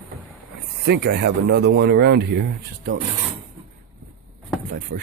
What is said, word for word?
I think I have another one around here. I just don't know if I for